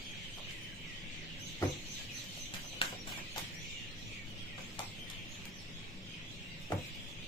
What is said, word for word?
(no speech)